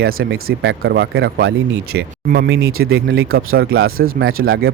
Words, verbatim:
ऐसे mixie pack करवा के रखवा ली नीचे। मम्मी नीचे देखने लगी कप्स और ग्लासेस। मैं चला गया